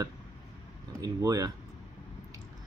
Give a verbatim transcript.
info ya.